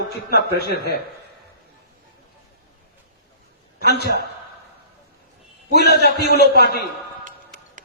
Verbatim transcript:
कितना प्रेशर है। थांचा पुला जाती उलो पार्टी